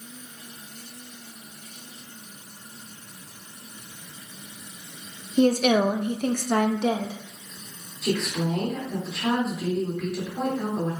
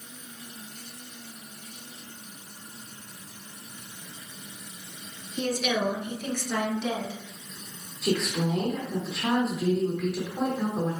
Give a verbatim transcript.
He is ill, and he thinks that I am dead. She explained that the child's duty would be to point out the